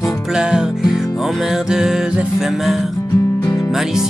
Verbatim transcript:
pour plaire, emmerdeuse éphémère, malicieux.